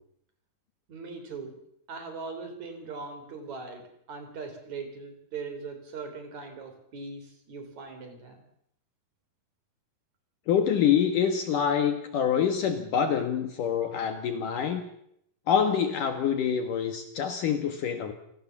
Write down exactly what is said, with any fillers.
Me too. I have always been drawn to wild, untouched places. There is a certain kind of peace you find in them. Totally, it's like a reset button for at the mind. All the everyday worries just seem to fade away.